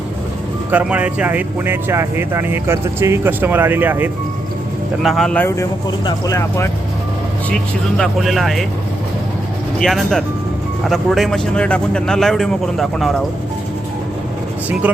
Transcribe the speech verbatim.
करमाळ्याचे आहेत, पुण्याचे आहेत आणि हे कर्जतचेही कस्टमर आलेले आहेत. त्यांना हा लाईव्ह डेमो करून दाखवला आहे आपण, शीख शिजून दाखवलेला आहे. यानंतर आता कुरडई मशीनमध्ये टाकून त्यांना लाईव्ह डेमो करून दाखवणार आहोत. सिंक्रो